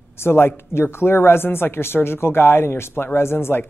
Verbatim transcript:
So like your clear resins, like your surgical guide and your splint resins, like